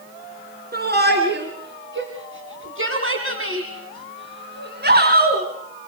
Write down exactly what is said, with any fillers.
Who are you? Get, get away from me! No!